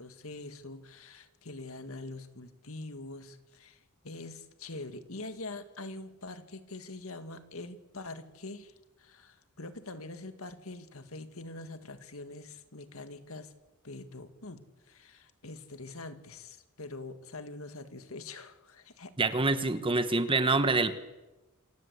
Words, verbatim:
proceso que le dan a los cultivos. Es chévere. Y allá hay un parque que se llama el Parque, creo que también es el Parque del Café y tiene unas atracciones mecánicas, pero mm, estresantes, pero sale uno satisfecho. Ya con el, sim- con el simple nombre del